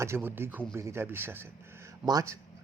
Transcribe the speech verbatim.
মাঝে মধ্যেই ঘুম ভেঙে যায় বিশ্বাসের। মাছ